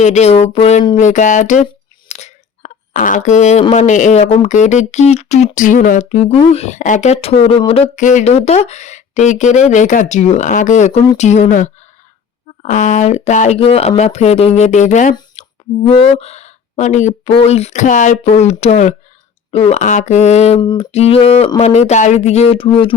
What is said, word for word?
কেটে ওপরে লেখা আছে আগে মানে এরকম কেটে কি চুটিও না তুই একটা ছোট মতো কেটে হতো সেই কেটে দেখাচ্ছিও আগে এরকম ছিল না। আর তাই আমরা ফেলে গিয়ে দেখলাম পুরো মানে পরীক্ষার পরিচয় তো আগে ছিল মানে চারিদিকে